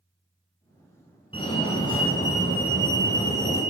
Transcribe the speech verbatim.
(no speech)